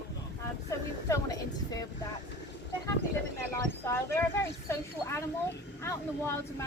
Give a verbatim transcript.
Um, so we don't want to interfere with that. They're happy living their lifestyle. They're a very social animal, out in the wild.